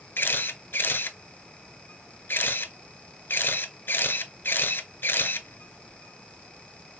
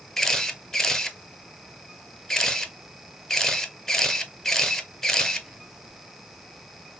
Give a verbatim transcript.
(no speech)